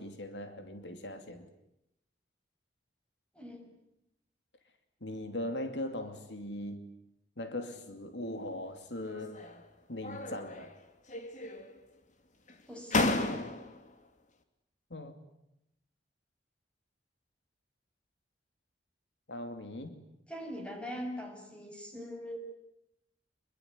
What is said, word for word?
你先呢？阿明等一下先。嗯。你的那个东西，那个食物哦，是内脏吗？不是。嗯。到你。这样你的那样东西是